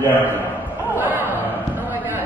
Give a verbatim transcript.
Yeah.